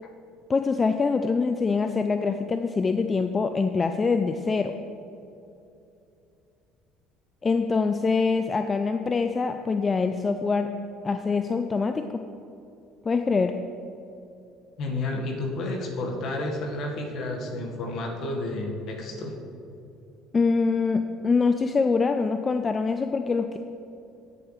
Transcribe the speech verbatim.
Pues tú sabes que a nosotros nos enseñan a hacer las gráficas de series de tiempo en clase desde cero. Entonces, acá en la empresa, pues ya el software hace eso automático. ¿Puedes creer? Genial. ¿Y tú puedes exportar esas gráficas en formato de texto? Mm, no estoy segura, no nos contaron eso porque los que